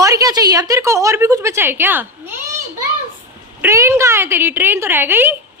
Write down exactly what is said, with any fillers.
और क्या चाहिए अब तेरे को? और भी कुछ बचा है क्या? नहीं बस। ट्रेन कहाँ है तेरी? ट्रेन तो रह गई।